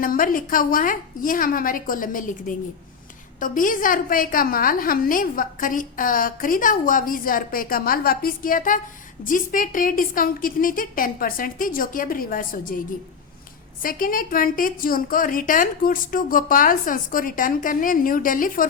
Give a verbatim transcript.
Number लिखा हुआ है ये हम हमारे कॉलम में लिख देंगे। तो बीस हजार रुपये का माल हमने खरी, खरीदा हुआ बीस हजार रुपये का माल वापस किया था, जिस पे ट्रेड डिस्काउंट कितनी थी, टेन परसेंट थी, जो कि अब रिवर्स हो जाएगी। सेकेंड है ट्वेंटी जून को return goods to Gopal sons को रिटर्न करने न्यू दिल्ली फॉर